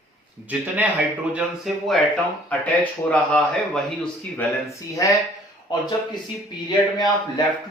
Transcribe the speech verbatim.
जितने हाइड्रोजन से वो एटम अटैच हो रहा है वही उसकी वैलेंसी है। और जब किसी पीरियड में आप लेफ्ट